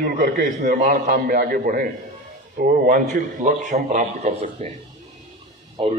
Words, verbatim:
मिल करके इस निर्माण काम में आगे बढ़े तो वांछित लक्ष्य हम प्राप्त कर सकते हैं। और